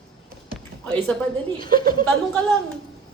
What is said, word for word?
O, isa pa, dali. Tanong ka lang.